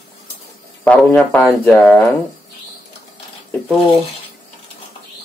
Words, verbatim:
paruhnya panjang itu